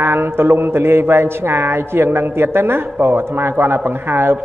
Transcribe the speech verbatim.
An tụ lung tụ liê vang ngay chiêng nâng tiết tên á. Bồ thầm ai còn là bằng hai